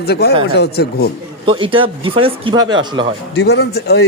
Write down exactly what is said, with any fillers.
যে কয় ওটা হচ্ছে ঘোল। তো এটা ডিফারেন্স কিভাবে আসলে হয়? ডিফারেন্স ওই